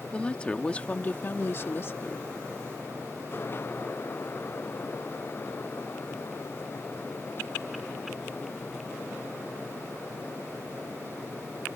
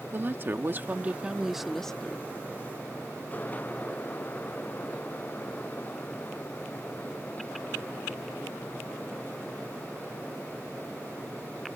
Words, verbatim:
The letter was from the family solicitor.